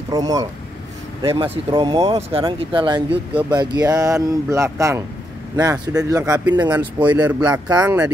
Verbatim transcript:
tromol. Rem masih tromol. Sekarang kita lanjut ke bagian belakang. Nah, sudah dilengkapi dengan spoiler belakang. Nah,